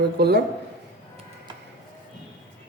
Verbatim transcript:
করলাম।